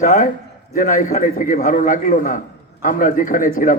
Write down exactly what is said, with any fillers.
চায় যে না এখানে থেকে ভালো লাগলো না, আমরা যেখানে ছিলাম